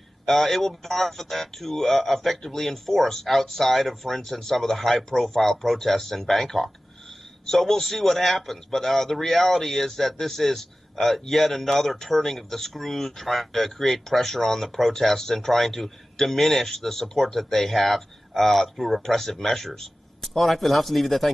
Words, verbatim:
uh, it will be hard for them to uh, effectively enforce outside of, for instance, some of the high-profile protests in Bangkok. So we'll see what happens. But uh, the reality is that this is uh, yet another turning of the screws, trying to create pressure on the protests and trying to diminish the support that they have uh, through repressive measures. All right, we'll have to leave it there. Thank